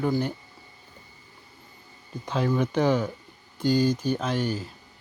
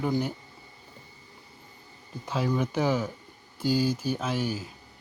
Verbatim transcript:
รุ่นนี้ไทยมอเตอร์ จี ที ไอ